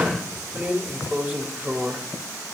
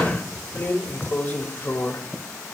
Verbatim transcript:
Opening and closing the drawer.